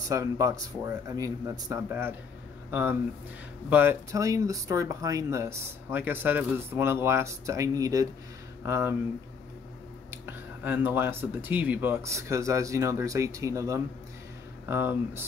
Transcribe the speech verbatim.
seven bucks for it. I mean, that's not bad. Um, but telling you the story behind this, like I said, it was one of the last I needed, um, and the last of the T V books, because as you know, there's eighteen of them. Um,